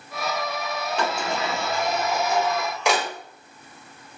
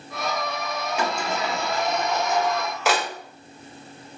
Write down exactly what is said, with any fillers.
(no speech)